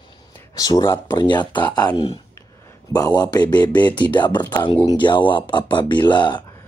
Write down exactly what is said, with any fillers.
surat pernyataan bahwa P B B tidak bertanggung jawab apabila